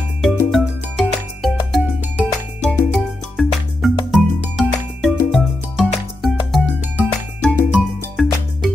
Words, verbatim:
(no speech)